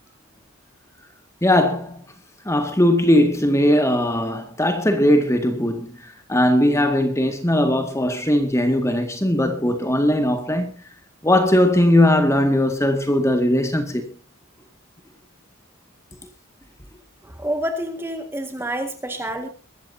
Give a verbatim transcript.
Yeah, absolutely. It's a may, uh, that's a great way to put. And we have intentional about fostering genuine connection, but both online and offline. What's your thing you have learned yourself through the relationship? Overthinking is my specialty.